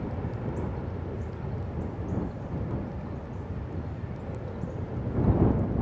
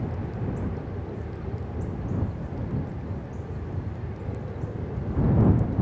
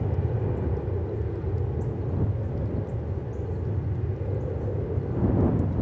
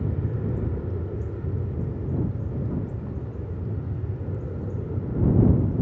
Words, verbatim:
(no speech)